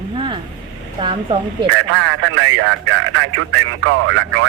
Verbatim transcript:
ห้าสามสองเจ็ดแต่ถ้าท่านใดอยากจะได้ชุดเต็มก็หลักร้อย